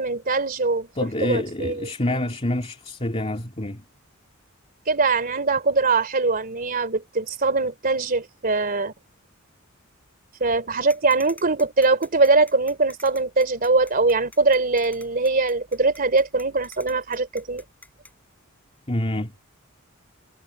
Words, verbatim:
من تلج طب ايه وبتقعد إيه- فيه اشمعنى اشمعنى الشخصية دي انا عايز تكون ايه؟ كده. يعني عندها قدرة حلوة إن هي بت- بتستخدم التلج في في في حاجات. يعني ممكن كنت لو كنت بدالها كنت ممكن استخدم التلج دوت، او يعني القدرة اللي اللي هي قدرتها ديت كنت ممكن استخدمها في حاجات كتير. امم